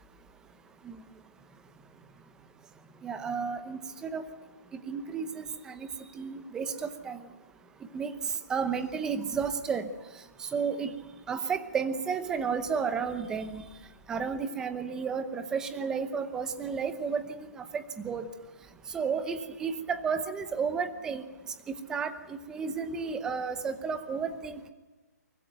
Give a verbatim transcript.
Mhm. Yeah, uh, instead of it increases anxiety, waste of time. It makes uh, mentally exhausted. So it affect themselves and also around them, around the family or professional life or personal life. Overthinking affects both. So if if the person is overthink, if that if he is in the uh, circle of overthink